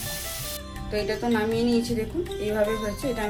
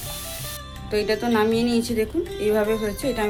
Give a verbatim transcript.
তো এটা তো নামিয়ে নিয়েছি, দেখুন এইভাবে হয়েছে। এটা